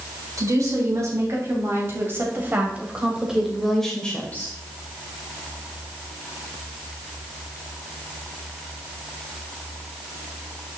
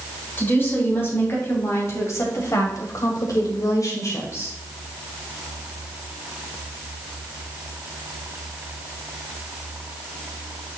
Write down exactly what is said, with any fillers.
To do so, you must make up your mind to accept the fact of complicated relationships.